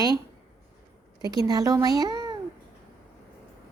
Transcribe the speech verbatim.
จะกินทาโร่ไหมอ่ะ